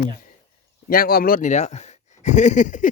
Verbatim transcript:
ย่างอ้อมรถนี่แล้ว